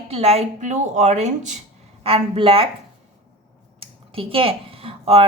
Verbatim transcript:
Light blue, orange and black, ठीक है। और